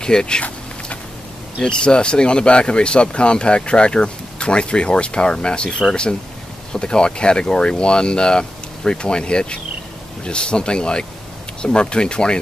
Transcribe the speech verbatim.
hitch. It's uh, sitting on the back of a subcompact tractor, twenty-three horsepower Massey Ferguson. It's what they call a category one uh, three-point hitch, which is something like somewhere between twenty and